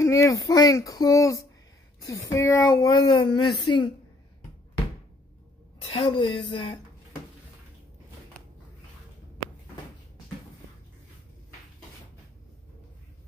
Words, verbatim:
I need to find clues to figure out where the missing tablet is at.